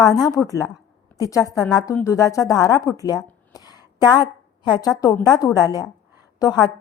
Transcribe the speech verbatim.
पान्हा फुटला. तिच्या स्तनातून दुधाच्या धारा फुटल्या. त्या ह्याच्या तोंडात उडाल्या. तो हात